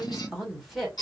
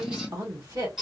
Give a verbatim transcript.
unfit